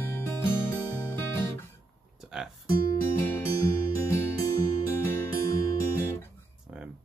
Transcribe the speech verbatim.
to F. Um,